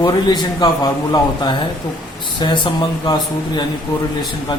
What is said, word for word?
correlation का formula होता है, तो सहसंबंध का सूत्र यानी कोरिलेशन का